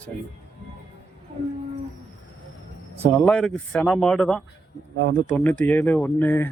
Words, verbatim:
சரி, ஸோ நல்லா இருக்குது. சென மாடு தான். நான் வந்து தொண்ணூற்றி ஏழு ஒன்று